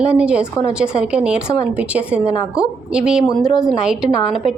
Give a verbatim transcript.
అన్నీ చేసుకొని వచ్చేసరికి నీరసం అనిపించేసింది నాకు. ఇవి ముందు రోజు నైట్ నానబెట్టి